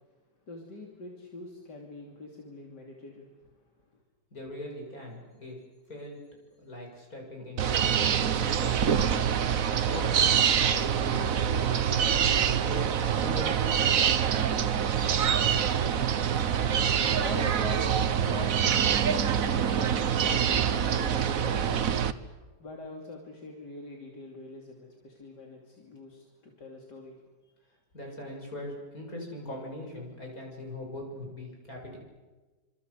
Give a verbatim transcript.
Those deep rituals can be increasingly meditative. They really can. It felt like stepping into a different world. But I also appreciate really detailed realism, especially when it's used to tell a story. That's an inter- interesting combination. I can see how both would be captivating.